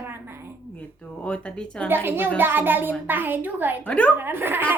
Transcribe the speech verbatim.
celana. Gitu. Oh, tadi celana udah kayaknya udah ada lintahnya juga itu. Aduh. Celana.